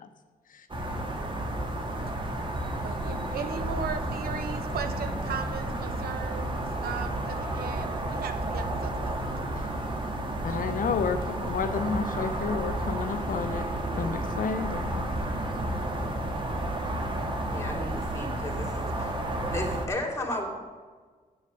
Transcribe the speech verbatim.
Any more theories, questions, comments, concerns? Um, because again, we have to get this up. And I know we're more than halfway through. We're coming up on it. I'm excited. Yeah, I need to see because this is this every time I